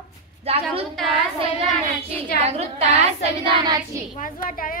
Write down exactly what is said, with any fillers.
जागरूकता संविधानाची, जागरूकता संविधानाची. वाजवा टाळ्या.